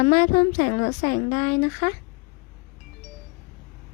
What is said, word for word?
สามารถเพิ่มแสงลดแสงได้นะคะ